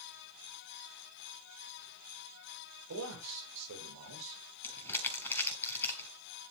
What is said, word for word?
Alas, said the mouse,